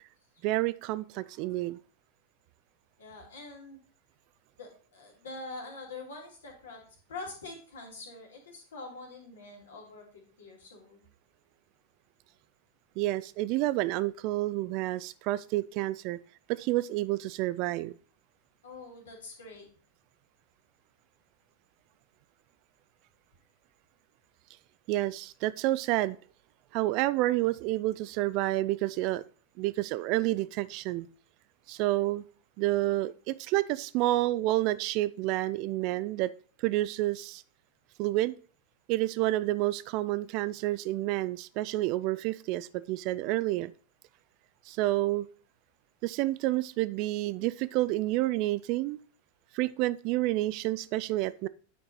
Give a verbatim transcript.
Very complex indeed. Yeah, and the uh, the another one is the pros- prostate cancer. It is common in men over fifty years old. Yes, I do have an uncle who has prostate cancer, but he was able to survive. Oh, that's great. Yes, that's so sad. However, he was able to survive because uh, because of early detection. So the it's like a small walnut-shaped gland in men that produces fluid. It is one of the most common cancers in men, especially over fifty, as what you said earlier. So the symptoms would be difficult in urinating, frequent urination, especially at night.